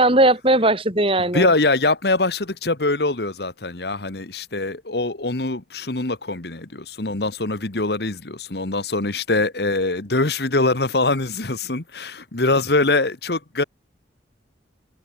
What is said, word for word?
anda yapmaya başladın yani. Ya, ya yapmaya başladıkça böyle oluyor zaten ya. Hani işte o onu şununla kombine ediyorsun. Ondan sonra videoları izliyorsun. Ondan sonra işte e, dövüş videolarını falan izliyorsun. Biraz böyle çok